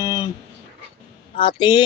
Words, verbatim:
ating